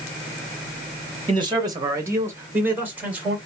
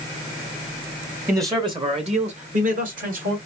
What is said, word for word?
In the service of our ideals, we may thus transform